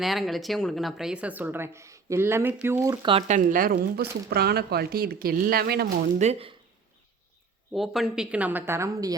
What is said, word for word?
நேரம் கழிச்சே உங்களுக்கு நான் ப்ரைஸை சொல்கிறேன். எல்லாமே பியூர் காட்டனில் ரொம்ப சூப்பரான குவாலிட்டி. இதுக்கு எல்லாமே நம்ம வந்து ஓப்பன் பிக் நம்ம தர முடியாது.